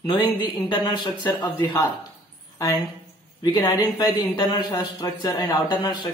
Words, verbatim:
knowing the internal structure of the heart, and we can identify the internal structure and outer structure